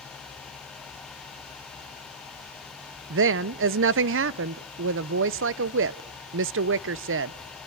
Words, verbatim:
Then, as nothing happened, with a voice like a whip, Mister Wicker said,